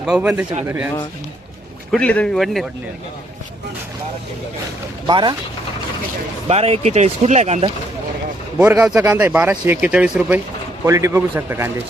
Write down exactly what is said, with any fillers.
भाऊ पण त्याच्यामध्ये कुठली तुम्ही वडणे बारा बारा एक्केचाळीस कुठला आहे कांदा बोरगावचा कांदा आहे बाराशे एक्केचाळीस रुपये क्वालिटी बघू शकता कांद्याची